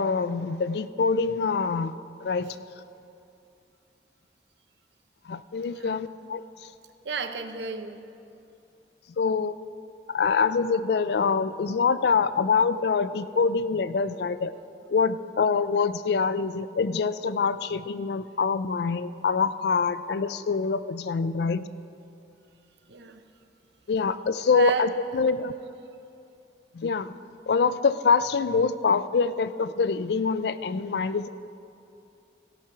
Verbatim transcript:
um, the decoding, uh, right? Uh, Will you hear me? Right? Yeah, I can hear you. So, uh, as I said, that um, it's not uh, about uh, decoding letters, right? What uh, words we are using. It's just about shaping them, our mind, our heart, and the soul of a child, right? Yeah. Yeah. So, as I Well, said, yeah, one of the first and most powerful effect of the reading on the young mind is